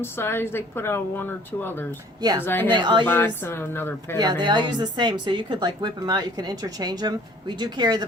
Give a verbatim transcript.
size, they put out one or two others. Yeah, because I and have they all the box use, and another pattern. Yeah, they all use the same, so you could like whip them out. You can interchange them. We do carry the